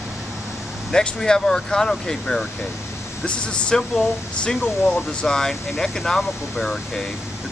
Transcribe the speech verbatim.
Next we have our Econocade barricade. This is a simple single wall design and economical barricade